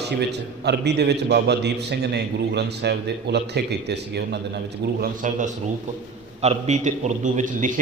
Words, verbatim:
ਵਿੱਚ ਅਰਬੀ ਦੇ ਵਿੱਚ ਬਾਬਾ ਦੀਪ ਸਿੰਘ ਨੇ ਗੁਰੂ ਗ੍ਰੰਥ ਸਾਹਿਬ ਦੇ ਉਲੱਥੇ ਕੀਤੇ ਸੀਗੇ। ਉਹਨਾਂ ਦਿਨਾਂ ਵਿੱਚ ਗੁਰੂ ਗ੍ਰੰਥ ਸਾਹਿਬ ਦਾ ਸਰੂਪ ਅਰਬੀ ਅਤੇ ਉਰਦੂ ਵਿੱਚ ਲਿਖੇ